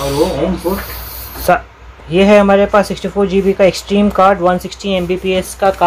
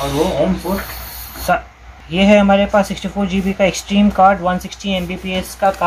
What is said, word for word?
और वो home foot. ये है हमारे पास सिक्सटी फोर जी बी का extreme card, one sixty M B P S का